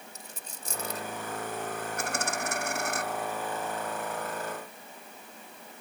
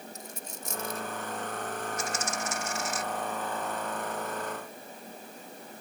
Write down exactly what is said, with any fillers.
(no speech)